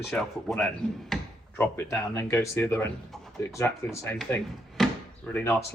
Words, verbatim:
the shelf at one end, drop it down, then go to the other end, do exactly the same thing. Really nice.